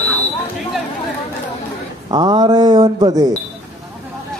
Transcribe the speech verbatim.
ആറ് ഒൻപത്